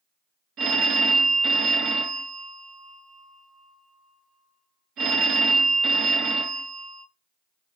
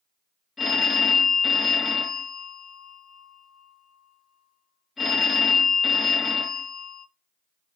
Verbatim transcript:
(no speech)